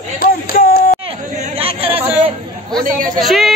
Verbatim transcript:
काय करायचं